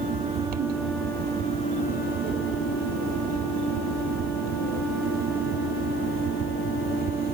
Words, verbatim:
(no speech)